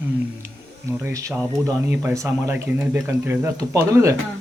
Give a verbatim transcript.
ಹ್ಞೂ ನೋಡ್ರಿ ಸಾಬುದಾನಿ ಪಾಯಸ ಮಾಡಕ್ಕೆ ಏನೇನು ಬೇಕಂತ ಹೇಳಿದ್ರೆ ತುಪ್ಪ ಅದಲ್ಲದೆ